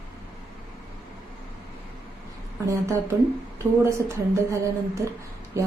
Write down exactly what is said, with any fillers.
आणि आता आपण थोडंसं थंड झाल्यानंतर